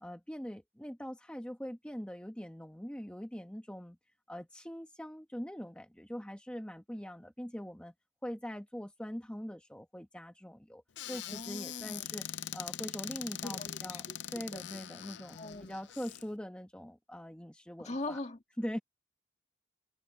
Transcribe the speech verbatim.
呃，变得那道菜就会变得有点浓郁，有一点那种，呃，清香，就那种感觉，就还是蛮不一样的。并且我们会在做酸汤的时候会加这种油，这其实也算是，呃，贵州另一道比较对的对的，那种比较特殊的那种，呃，饮食文化，哦。对。